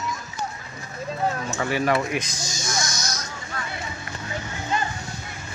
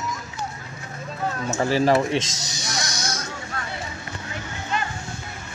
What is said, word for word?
Makalinaw is